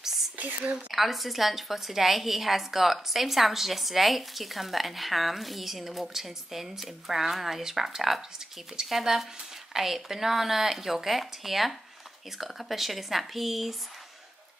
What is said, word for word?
Alistair's lunch for today, he has got same sandwich as yesterday, cucumber and ham, using the Warburton's Thins in brown, and I just wrapped it up just to keep it together. A banana yogurt here. He's got a couple of sugar snap peas,